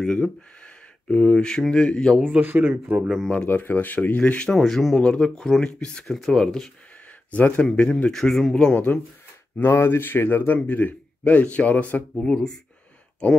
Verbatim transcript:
dedim. Ee, şimdi Yavuz'da şöyle bir problem vardı arkadaşlar. İyileşti ama jumbolarda kronik bir sıkıntı vardır. Zaten benim de çözüm bulamadığım nadir şeylerden biri. Belki arasak buluruz. Ama